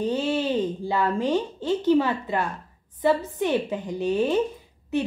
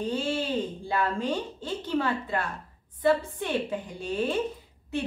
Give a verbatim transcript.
ए, ला में ए की मात्रा। सबसे पहले